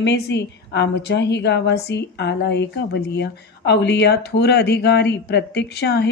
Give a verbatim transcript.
में से आमच्या ही गावासी आला एक अवलिया. अवलिया थोर अधिकारी प्रत्यक्ष आहे